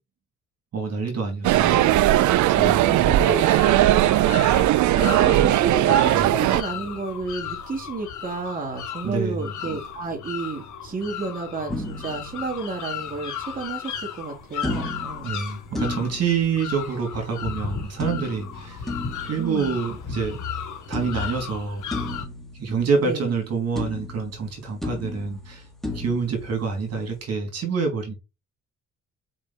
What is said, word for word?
어 난리도 아니었어요. 어 차이가 나는 거를 느끼시니까 정말로 네. 이렇게 '아 이 기후 변화가 진짜 심하구나.'라는 걸 체감하셨을 것 같아요. 어. 네. 그러니까 정치적으로 바라보면 사람들이 일부 이제 당이 나뉘어서 경제 네. 발전을 도모하는 그런 정치 당파들은 "기후 문제 별거 아니다." 이렇게 치부해 버린